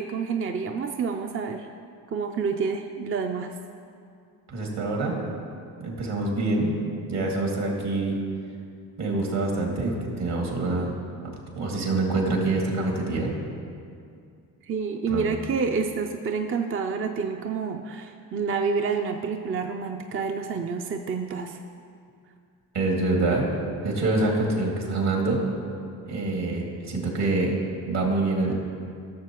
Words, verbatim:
congeniaríamos y vamos a ver cómo fluye lo demás. Pues hasta ahora empezamos bien. Ya eso va a estar aquí. Me gusta bastante que tengamos una, o así sea un encuentro aquí en esta cafetería. Sí, y mira Con- que está súper encantadora, tiene como una vibra de una película romántica de los años setenta. Es verdad. De hecho, esa canción que está sonando, eh, siento que va muy bien